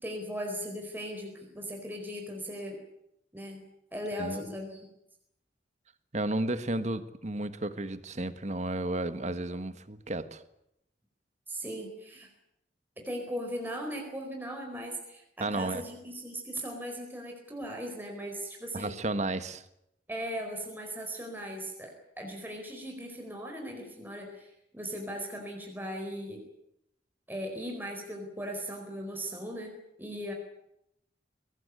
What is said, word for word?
tem voz, você defende o que você acredita, você, né, é leal aos seus Sim. amigos. Eu não defendo muito o que eu acredito sempre, não. Eu, eu- às vezes eu fico quieto. Sim. Tem Corvinal, né? Corvinal é mais a Ah, não, casa é. de pessoas que são mais intelectuais, né? Mas, tipo assim, Racionais. é, elas são mais racionais. É diferente de Grifinória, né? Grifinória, você basicamente vai é, ir mais pelo coração, pela emoção, né? E